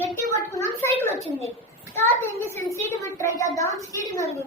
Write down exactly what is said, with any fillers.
గట్టి పట్టుకున్నాం, సైకిల్ వచ్చింది. తర్వాత ఏం చేసాను, సీట్ పెట్టి ట్రై చేద్దాం, స్టీరింగ్ అనుకుంటున్నాను.